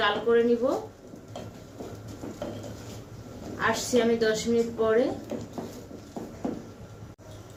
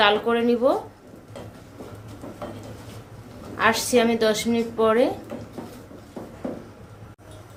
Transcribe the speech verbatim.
লাল করে নিব। আসছি আমি দশ মিনিট পরে।